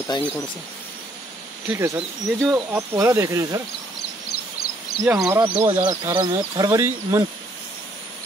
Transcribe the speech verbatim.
बताएंगे थोड़ा सा। ठीक है सर, ये जो आप पौधा देख रहे हैं सर, ये हमारा दो हज़ार अठारह में फरवरी मंथ